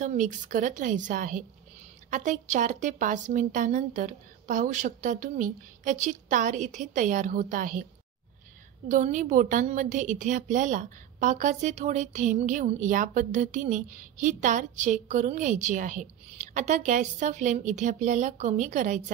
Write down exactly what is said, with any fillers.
Mix करत राहायचं आहे। आता एक चार ते पाच मिनिटांनंतर पाहू शकता तुम्ही याची तार इथे तयार होत आहे। दोन्ही बोटांमध्ये इथे आपल्याला पाकाचे थोडे थेंब घेऊन या पद्धतीने ही तार चेक करून घ्यायची आहे। आता गॅसचा फ्लेम इथे आपल्याला कमी करायचा